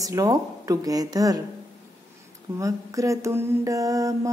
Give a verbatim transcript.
Slow together. Vakratunda